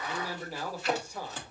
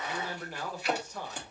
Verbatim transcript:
I remember now the first time.